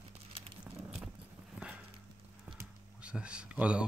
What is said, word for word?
What's this? Oh, that'll